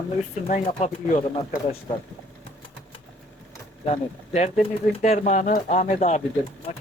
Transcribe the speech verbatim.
üstünden yapabiliyorum arkadaşlar. Yani derdimin dermanı Ahmet abidir.